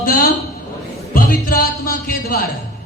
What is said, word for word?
पवित्र आत्मा के द्वारा